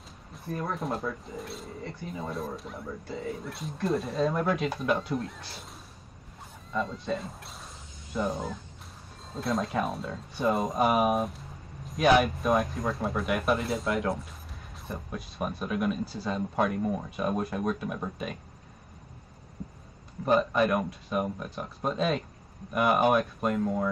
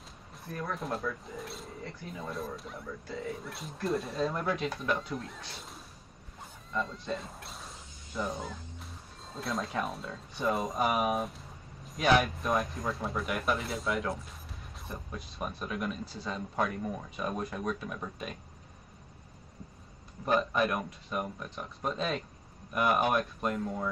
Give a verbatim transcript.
See, I work on my birthday. Actually, no, I don't work on my birthday, which is good. Uh, my birthday is about two weeks, I would say. So, looking at my calendar. So, uh, yeah, I don't actually work on my birthday. I thought I did, but I don't. So, which is fun. So they're going to insist I have a party more. So I wish I worked on my birthday. But I don't, so that sucks. But hey, uh, I'll explain more